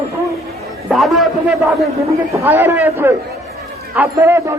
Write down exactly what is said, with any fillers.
ডানে থেকে বামে যেদিকে ছায়া রয়েছে আপনারা